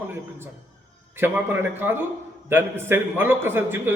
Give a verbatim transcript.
చెప్పించాలి. క్షమాపణ అనే కాదు, దానికి మరొకసారి జీవితం